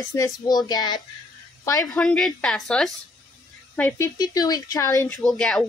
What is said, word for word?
business will get five hundred pesos. My fifty-two week challenge will get